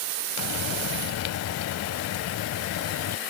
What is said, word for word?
(no speech)